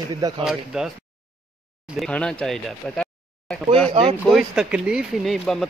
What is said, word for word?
खाना चाहिए। पता है कोई दिन कोई तकलीफ ही नहीं, मतलब